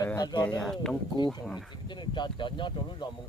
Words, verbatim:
Kìa trong cu